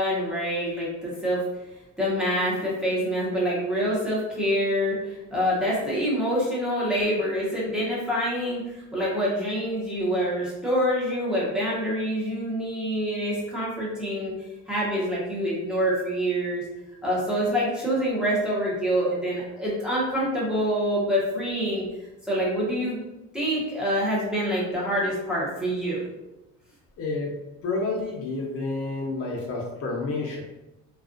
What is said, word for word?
right? Like the self, the mask, the face mask, but like real self care. Uh, that's the emotional labor. It's identifying like what drains you, what restores you, what boundaries you need. It's comforting habits like you ignored for years. Uh, so it's like choosing rest over guilt, and then it's uncomfortable but freeing. So like, what do you think uh, has been like the hardest part for you? Uh, Probably giving myself permission.